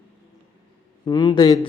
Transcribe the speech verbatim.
இந்த